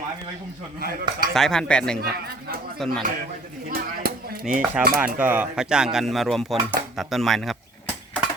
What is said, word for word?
สายพันธุ์แปดหนึ่งครับต้นมันนี้ชาวบ้านก็เขาจ้างกันมารวมพลตัดต้นไม้นะครับ